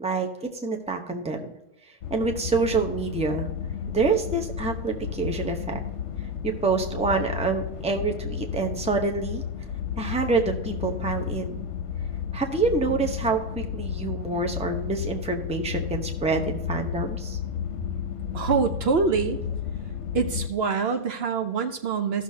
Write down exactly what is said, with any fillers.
like it's an attack on them. And with social media, there's this amplification effect. You post one um, angry tweet, and suddenly a hundred of people pile in. Have you noticed how quickly humors or misinformation can spread in fandoms? Oh, totally. It's wild how one small